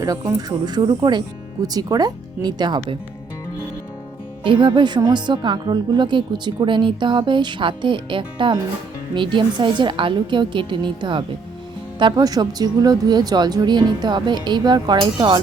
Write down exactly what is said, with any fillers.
এরকম সরু সরু করে কুচি করে নিতে হবে। এইভাবে সমস্ত কাঁকরোলগুলোকে কুচি করে নিতে হবে। সাথে একটা মিডিয়াম সাইজের আলুকেও কেটে নিতে হবে। তারপর সবজিগুলো ধুয়ে জল ঝরিয়ে নিতে হবে। এইবার কড়াইতে